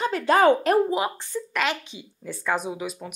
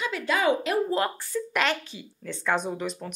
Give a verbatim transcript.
Cabedal é o Oxitec, nesse caso o dois ponto